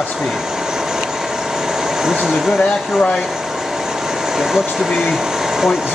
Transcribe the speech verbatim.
Speed. This is a good Accurite. It looks to be point